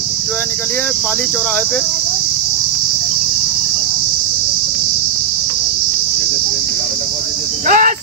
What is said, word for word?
जो है निकली है पाली चौराहे पे।